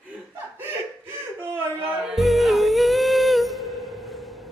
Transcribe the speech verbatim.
Oh my god.